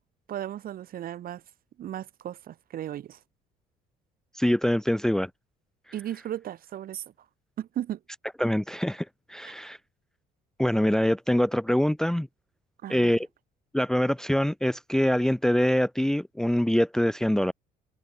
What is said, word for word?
podemos solucionar más, más cosas, creo yo. Sí, yo también pienso igual. Y disfrutar sobre todo. Exactamente. Bueno, mira, yo tengo otra pregunta. A ver. Eh, la primera opción es que alguien te dé a ti un billete de cien dólares.